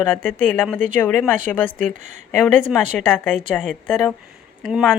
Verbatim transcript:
त्या तेलामध्ये जेवढे मासे बसतील एवढेच मासे टाकायचे आहेत. तर मान